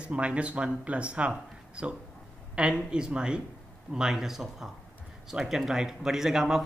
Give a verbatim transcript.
minus one plus half. So n is my minus of half. So I can write what is the gamma